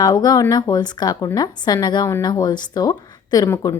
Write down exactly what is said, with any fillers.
లావుగా ఉన్న హోల్స్ కాకుండా సన్నగా ఉన్న హోల్స్తో తురుముకుంటున్నాను.